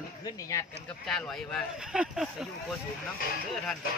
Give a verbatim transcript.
ขึ้นนี่ญาติกันกับจ้าลอยว่าจะอยู่โกสุมน้ำผมเด้อท่าน